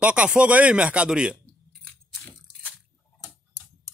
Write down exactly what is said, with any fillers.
Toca fogo aí, mercadoria.